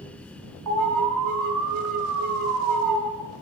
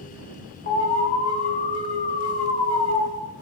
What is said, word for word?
(no speech)